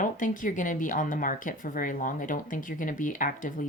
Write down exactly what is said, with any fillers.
I don't think you're going to be on the market for very long. I don't think you're going to be actively